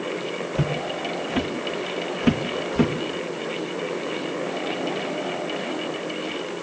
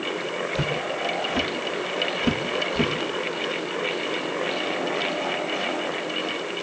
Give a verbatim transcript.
(no speech)